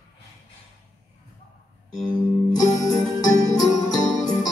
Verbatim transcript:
(no speech)